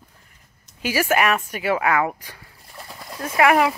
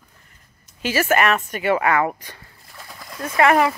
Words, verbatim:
He just asked to go out. Just got home from